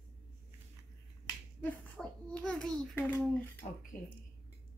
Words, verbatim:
The flavor. Okay.